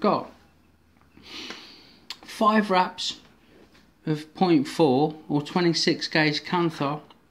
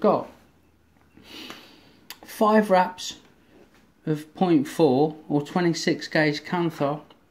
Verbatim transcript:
Got five wraps of point four or twenty-six gauge Kanthal